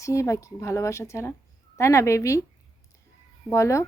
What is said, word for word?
ছি বা কি ভালোবাসা ছাড়া, তাই না বেবি? বলো।